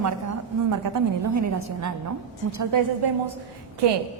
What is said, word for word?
Marca, nos marca también en lo generacional, ¿no? Muchas veces vemos que